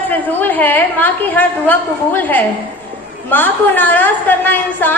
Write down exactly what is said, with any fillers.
फजूल है, माँ की हर दुआ कबूल है। माँ को नाराज करना इंसान